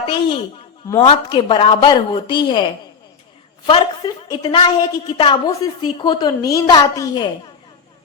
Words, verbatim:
ही मौत के बराबर होती है। फर्क सिर्फ इतना है कि किताबों से सीखो तो नींद आती है,